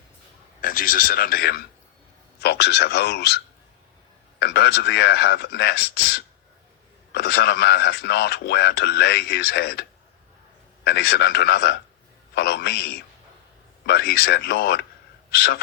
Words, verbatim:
And Jesus said unto him, Foxes have holes, and birds of the air have nests, but the Son of Man hath not where to lay his head. And he said unto another, Follow me. But he said, Lord, suffer